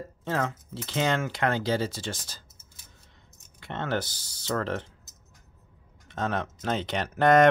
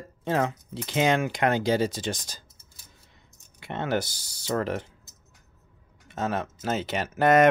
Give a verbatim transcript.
you know, you can kind of get it to just kind of, sort of, I don't know. No, you can't. Nah.